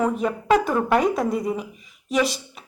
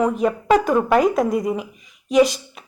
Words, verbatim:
ಎಪ್ಪತ್ತು ರೂಪಾಯಿ ತಂದಿದ್ದೀನಿ. ಎಷ್ಟು